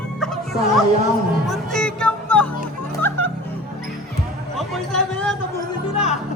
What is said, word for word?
Sayang. Muntikan pa! one point seven na, tapusin nyo na!